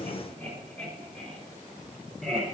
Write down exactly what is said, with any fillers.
(no speech)